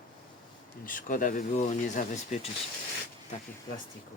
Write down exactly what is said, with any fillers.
Szkoda by było nie zabezpieczyć takich plastików.